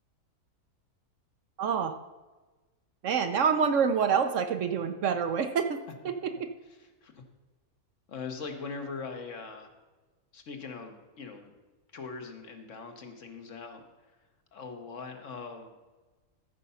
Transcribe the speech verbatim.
Oh, man, now I'm wondering what else I could be doing better with. Uh, it's like whenever I, uh, speaking of, you know, chores and, and balancing things out, a lot of